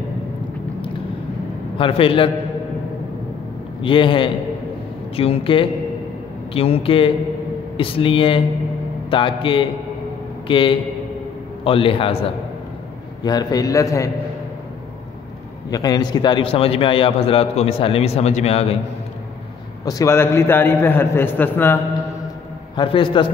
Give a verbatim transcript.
हर्फ इल्लत ये है चूँकि, क्योंकि, इसलिए, ताकि, के और लिहाजा, ये हर्फ इल्लत है। यकीनन इसकी तारीफ़ समझ में आई आप हज़रात को, मिसालें भी समझ में आ गई। उसके बाद अगली तारीफ़ है हर्फ इस्तिस्ना। हर्फ इस्तिस्ना